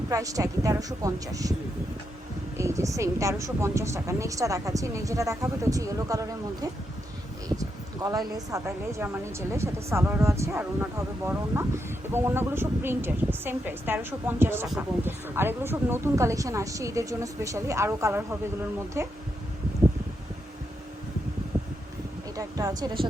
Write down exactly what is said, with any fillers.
প্রাইসটা কি তেরোশো পঞ্চাশ, এই যে সেম তেরোশো পঞ্চাশ টাকা। নেক্সটটা দেখাচ্ছি, নেক্সট যেটা দেখাবে এটা হচ্ছে ইয়েলো কালারের মধ্যে, এই যে গলায় লেস, হাতায় লেস, জামানি জেলের সাথে সালোয়ারও আছে, আর ওনাটা হবে বড় ওনা, এবং ওনাগুলো সব প্রিন্টের, সেম প্রাইস তেরোশো পঞ্চাশ টাকা। আর এগুলো সব নতুন কালেকশন আসছে ঈদের জন্য স্পেশালি, আরও কালার হবে এগুলোর মধ্যে। এটা একটা আছে, এটার সাথে